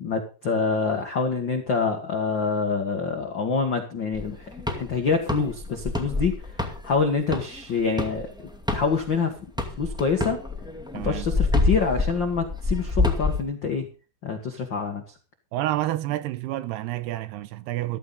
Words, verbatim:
ما ت- حاول ان انت آه، عموما ما ت- يعني انت هيجيلك فلوس، بس الفلوس دي حاول ان انت مش يعني تحوش منها ف- فلوس كويسه، ما تقعدش تمام. تصرف كتير علشان لما تسيب الشغل تعرف ان انت ايه، آه، تصرف على نفسك. وانا عامه سمعت ان في وجبه هناك يعني، فمش هحتاج اكل